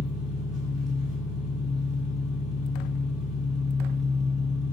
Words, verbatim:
(no speech)